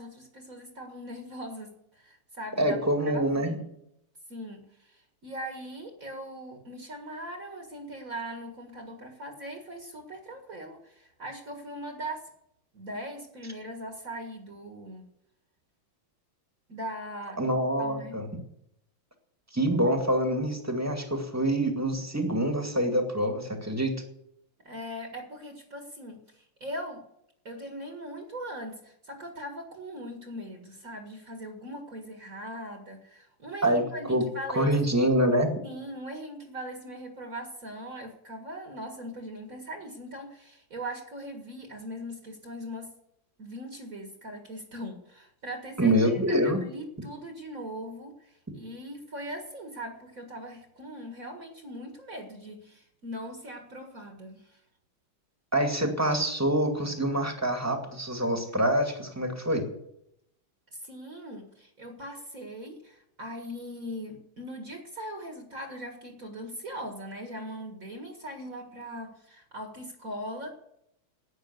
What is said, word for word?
outras pessoas estavam nervosas, sabe, É da comum, né? fotografia. Sim. E aí eu me chamaram, eu sentei lá no computador para fazer e foi super tranquilo. Acho que eu fui uma das dez primeiras a sair do da do local, né? Nossa, que bom. Falando nisso também, acho que eu fui o segundo a sair da prova, você acredita? É, é porque, tipo assim, eu eu terminei muito antes, só que eu tava com muito medo, sabe, de fazer alguma coisa errada, um Aí errinho ali que ficou valesse, corrigindo, né? sim, um errinho que valesse minha reprovação, eu ficava, nossa, eu não podia nem pensar nisso. Então, eu acho que eu revi as mesmas questões umas vinte vezes cada questão, pra ter Meu certeza. Eu Deus. li tudo de novo e foi assim, sabe, porque eu tava com realmente muito medo de não ser aprovada. Aí você passou, conseguiu marcar rápido suas aulas práticas, como é que foi? Sim, eu passei. Aí, no dia que saiu o resultado, eu já fiquei toda ansiosa, né? Já mandei mensagem lá pra autoescola